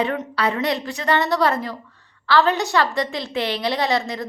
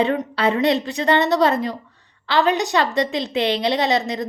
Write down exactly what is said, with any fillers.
അരുൺ അരുൺ ഏൽപ്പിച്ചതാണെന്ന് പറഞ്ഞു. അവളുടെ ശബ്ദത്തിൽ തേങ്ങൽ കലർന്നിരുന്നു.